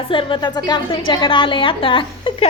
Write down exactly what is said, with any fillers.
सर्व त्याचं काम तुमच्याकडे आलंय आता.